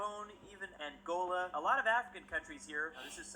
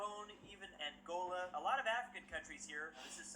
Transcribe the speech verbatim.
Even Angola, a lot of African countries here. This is